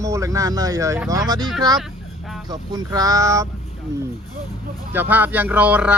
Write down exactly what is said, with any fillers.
โมแหล่งนานเลยเลยสวัสดีครับขอบคุณครับเจ้าภาพยังรอ